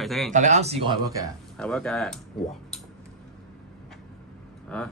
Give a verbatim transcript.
嚟聽。但你啱試過係 work 嘅，係 work 嘅。哇！啊！